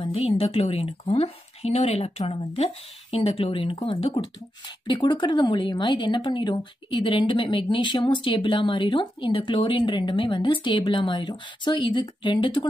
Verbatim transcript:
வந்து இந்த குளோரினுக்கும் இன்னொரு எலக்ட்ரானை வந்து இந்த குளோரினுக்கும் வந்து கொடுத்துரும். இப்படி கொடுக்கறது மூலியமா இது என்ன பண்ணிடும், இது ரெண்டுமே மெக்னீஷியமும் ஸ்டேபிளா மாறிடும், இந்த குளோரின் ரெண்டுமே வந்து ஸ்டேபிளா மாறிடும். ஸோ இது ரெண்டுத்துக்கும்